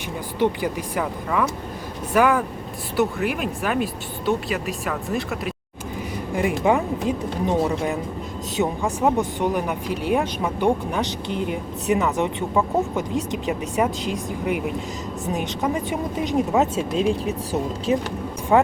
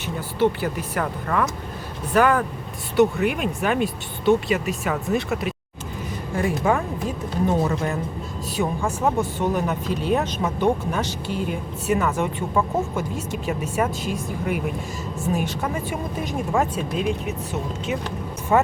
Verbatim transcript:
сто п'ятдесят грам за сто гривень замість сто п'ятдесят. Знижка тридцять. Риба від Норвен. Сьомга слабосолена філе, шматок на шкірі. Ціна за оцю упаковку двісті п'ятдесят шість гривень. Знижка на цьому тижні двадцять дев'ять відсотків.